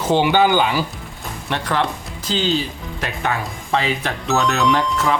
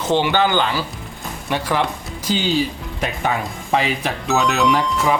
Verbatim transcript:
โครงด้านหลังนะครับที่แตกต่างไปจากตัวเดิมนะครับ